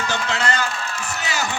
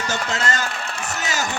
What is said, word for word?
तब पढ़ाया, इसलिए हम